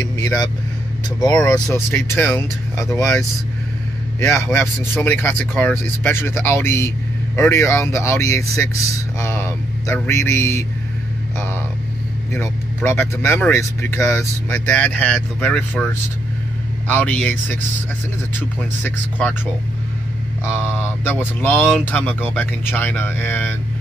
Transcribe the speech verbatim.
meet up tomorrow, so stay tuned. Otherwise, yeah, we have seen so many classic cars, especially the Audi, earlier on the Audi A six, um, that really, uh, you know, brought back the memories, because my dad had the very first Audi A six, I think it's a two point six Quattro. Uh, that was a long time ago back in China, and